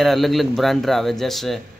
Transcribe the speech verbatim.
अलग अलग ब्रांड આવે जैसे